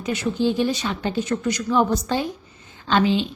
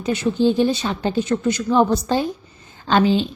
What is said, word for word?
এটা শুকিয়ে গেলে শাকটাকে শুকনো শুকনো অবস্থায় আমি